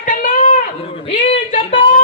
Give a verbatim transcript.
ఈ జత